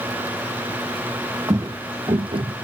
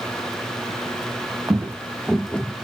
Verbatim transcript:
(no speech)